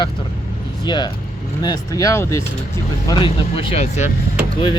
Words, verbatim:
Трактор є, не стояв десь в якихось барижних площадцях, коли він